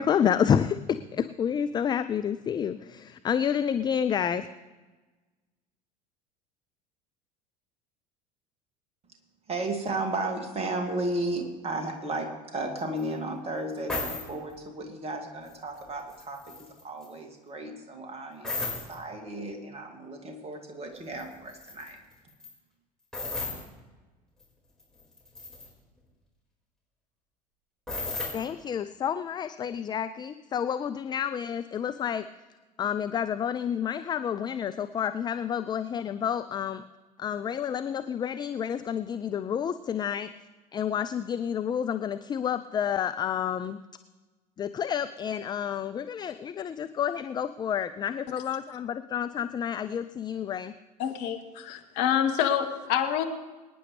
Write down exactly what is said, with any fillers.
Clubhouse. We're so happy to see you. I'm muting again, guys. Hey, Soundbite family. I like uh, coming in on Thursday. Looking forward to what you guys are going to talk about. The topic is always great, so I am excited and I'm looking forward to what you have for us tonight. Thank you so much, Lady Jackie. So what we'll do now is, it looks like um, you guys are voting. You might have a winner so far. If you haven't voted, go ahead and vote. Um, um, Raylan, let me know if you're ready. Raylan's going to give you the rules tonight. And while she's giving you the rules, I'm going to cue up the um, the clip, and um, we're gonna you're gonna just go ahead and go for it. Not here for a long time, but a strong time tonight. I yield to you, Ray. Okay. Um. So our rule.